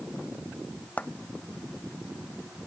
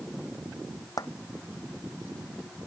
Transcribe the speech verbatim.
(no speech)